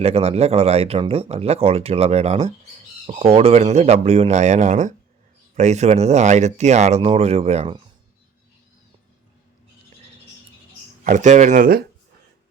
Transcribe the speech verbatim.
ഇതിലൊക്കെ നല്ല കളറായിട്ടുണ്ട്. നല്ല ക്വാളിറ്റിയുള്ള ബേഡാണ്. കോഡ് വരുന്നത് ഡബ്ല്യു നയൻ ആണ്. പ്രൈസ് വരുന്നത് ആയിരത്തി അറുന്നൂറ് രൂപയാണ്. അടുത്ത വരുന്നത്